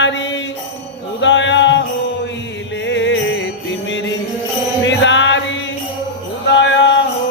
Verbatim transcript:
উদয় হইলে তিমিরি